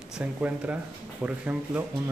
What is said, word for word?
se encuentra, por ejemplo, una